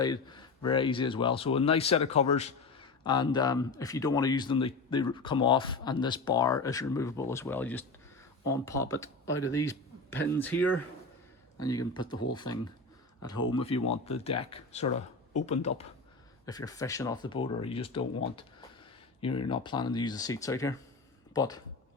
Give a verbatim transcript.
very easy as well. So a nice set of covers, and um, if you don't want to use them, they, they come off, and this bar is removable as well. You just unpop it out of these pins here, and you can put the whole thing at home if you want the deck sort of opened up, if you're fishing off the boat, or you just don't want, you know, you're not planning to use the seats out here. But